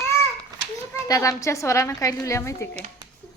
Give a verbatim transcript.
त्यात आमच्या स्वरानं काय लिहिल्या माहिती काय?